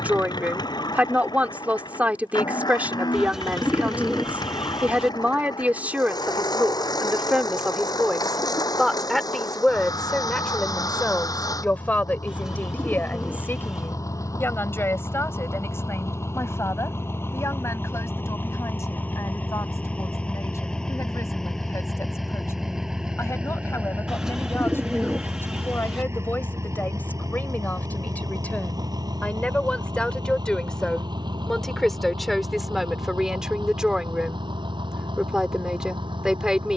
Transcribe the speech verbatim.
drawing room, had not once lost sight of the expression of the young man's countenance. He had admired the assurance of his look and the firmness of his voice, but at these words, so natural in themselves, "Your father is indeed here and is seeking you," young Andrea started and exclaimed, "My father?" The young man closed the door behind him and advanced towards the Major, who had risen when he heard steps approaching. I had not, however, got many yards from the door, before I heard the voice of the dame screaming after me to return. "I never once doubted your doing so. Monte Cristo chose this moment for re-entering the drawing-room," replied the Major. "They paid me